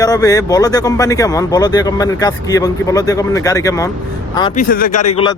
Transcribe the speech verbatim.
আরবে বলদিয়া কোম্পানি কেমন, বলদিয়া কোম্পানির কাজ কি এবং কি বলদিয়া কোম্পানির গাড়ি কেমন, আমার পিছে যে গাড়িগুলো